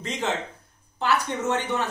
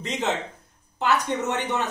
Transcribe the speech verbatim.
wicket पाच फेब्रुवारी दोन हजार